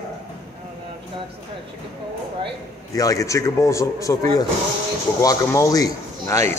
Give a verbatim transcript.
Uh, got some kind of chicken bowl, right? You got like a chicken bowl, so, Sophia? With guacamole. With guacamole. Nice.